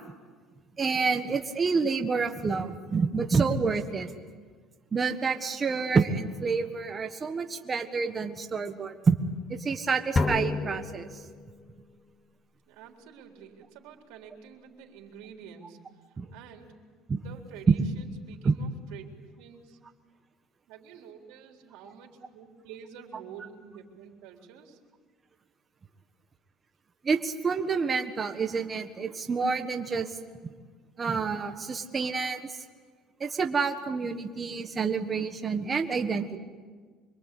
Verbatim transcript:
And it's a labor of love, but so worth it. The texture and flavor are so much better than store bought. It's a satisfying process. Absolutely. It's about connecting with the ingredients and the tradition. Speaking of traditions, have you noticed how much food plays a role in different cultures? It's fundamental, isn't it? It's more than just uh, sustenance, it's about community, celebration, and identity.